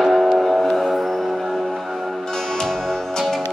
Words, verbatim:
(no speech)